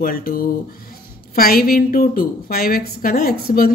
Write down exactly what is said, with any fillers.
equal to five into two, five x kada, x బదులు